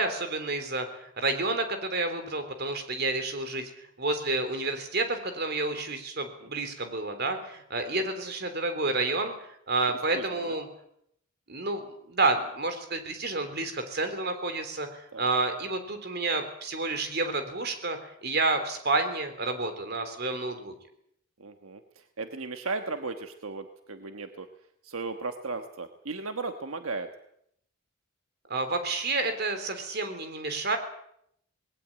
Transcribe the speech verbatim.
особенно из-за района, который я выбрал, потому что я решил жить возле университета, в котором я учусь, чтобы близко было, да. А, И это достаточно дорогой район, а, Действительно. поэтому, ну, да, можно сказать, престижный, он близко к центру находится. Так. А, И вот тут у меня всего лишь евро-двушка, и я в спальне работаю на своем ноутбуке. Мгм. Это не мешает работе, что вот как бы нету своего пространства? Или наоборот помогает? А, Вообще это совсем мне не мешает.